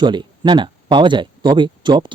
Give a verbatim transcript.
চলে? না না, পাওয়া যায়, তবে চপ